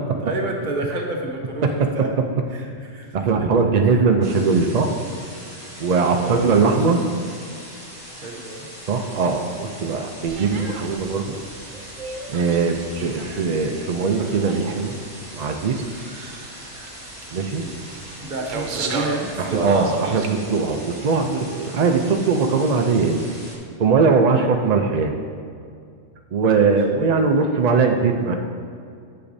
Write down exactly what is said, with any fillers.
طيب انت دخلنا في المكرونه بتاعنا. احنا خلاص جهزنا البشاميل صح؟ وعصرنا اللحمه صح؟ اه بص بقى بنجيب المكرونه برضه آه في ميه كده مع الزيت ماشي؟ احنا اه احنا بنسلقها بنسلقها عادي بتسلق مكرونه عاديه في ميه ومعاها شويه ملح يعني ويعني نص معلقه زيت مثلا